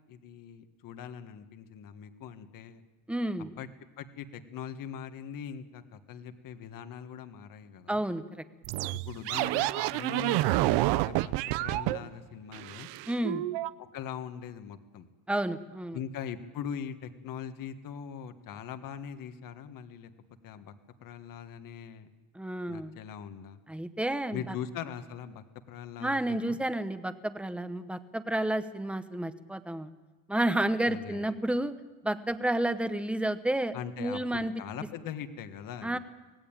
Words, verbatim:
ఇది చూడాలని అనిపించిందా మీకు? అంటే హ్మ్. అప్పటికిప్పటికి టెక్నాలజీ మారింది. ఇంకా కథలు చెప్పే విధానాలు గూడా మారాయి గదా! అవును. కరెక్ట్. ఇప్పుడు ఉదాహరణకి 'ప్రహ్లాద' సినిమాలో హ్మ్. ఒకలా ఉండేది మొత్తం. అవును. అవును. ఇంకా ఇప్పుడు ఈ టెక్నాలజీతో చాలా బానే తీశారా? మళ్ళీ లేకపోతే ఆ 'భక్త ప్రహ్లాద్' అనే ఆ! నచ్చేలా ఉందా? అయితే మీరు భక్ చూసారా అసల 'భక్త ఆ! ప్రహ్లాద్' నేను సినిమా? చూసానండి 'భక్త ప్రహ్లాద్.' 'భక్త ప్రహ్లాద్' సినిమా అసలు మర్చిపోతామా? మా నాన్నగారు అదే. అదే. చిన్నప్పుడు 'భక్త ప్రహ్లాద' రిలీజ్ అవుతే అంటే స్కూల్ అప్పుడు మానిపించి చాలా తీస్ పెద్ద హిట్టే గదా ఆ! అది.